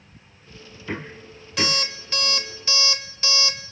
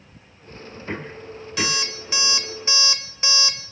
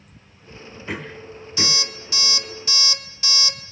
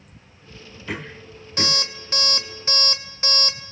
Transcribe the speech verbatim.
(no speech)